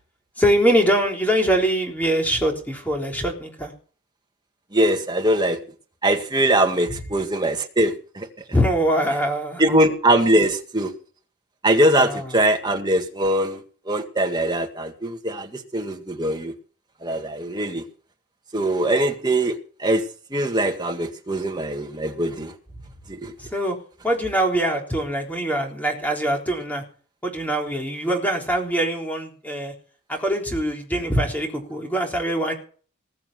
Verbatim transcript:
So you mean you don't you don't usually wear shorts before, like short knicker? Yes, I don't like it. I feel I'm exposing myself. Wow. Even armless too. I just have to Wow. try armless one one time like that, and people say, "Ah, this thing looks good on you," and I was like, "Really?" So anything, it feels like I'm exposing my my body. to- So what do you now wear at home? Like when you are like as you're at home now, what do you now wear? You, you are going to start wearing one uh, according to Jennifer Sherikoko, you go and start wearing one